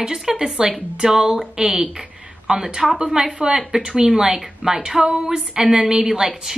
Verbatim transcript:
I just get this like dull ache on the top of my foot between like my toes and then maybe like two